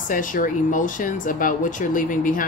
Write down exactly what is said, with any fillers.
Process your emotions about what you're leaving behind.